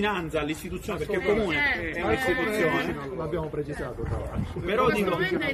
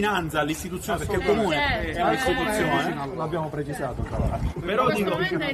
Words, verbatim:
all'istituzione, perché il comune certo. è un'istituzione, l'abbiamo precisato. Però dico